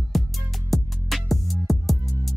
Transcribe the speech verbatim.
(no speech)